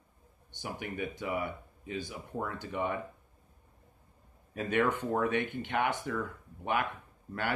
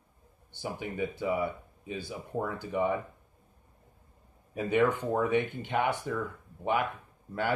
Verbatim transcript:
something that uh, is abhorrent to God. And therefore they can cast their black magic